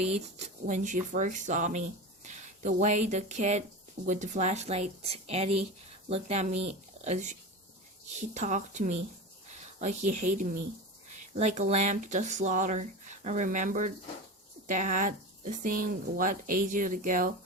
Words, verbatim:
breathed when she first saw me. The way the kid with the flashlight, Eddie, looked at me as he talked to me, like he hated me, like a lamb to the slaughter. I remembered that the thing what ages ago